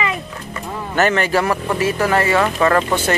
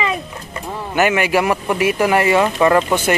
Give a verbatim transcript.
Nay, may gamot po dito na iyo para po sa